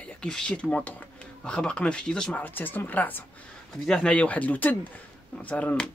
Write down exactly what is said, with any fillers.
كيف شتيت الموتور واخا باقي ما فشتيتوش ما عرفتيش من راسها. خديتها هنايا واحد لوتد مثلا